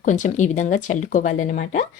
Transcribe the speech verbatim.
కొంచెం ఈ విధంగా చల్లుకోవాలన్నమాట.